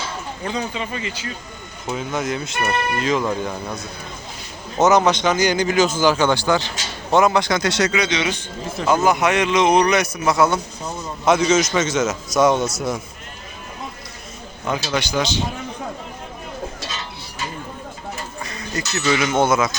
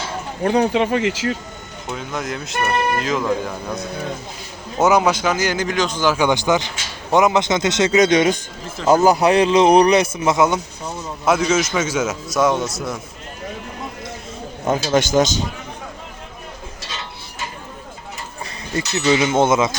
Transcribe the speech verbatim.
Oradan o tarafa geçiyor. Koyunlar yemişler. Yiyorlar yani yazık. Orhan Başkan'ın yerini biliyorsunuz arkadaşlar. Orhan Başkan teşekkür ediyoruz. Allah hayırlı uğurlu etsin bakalım. Sağ ol abi. Hadi görüşmek üzere. Sağ olasın. Arkadaşlar iki bölüm olarak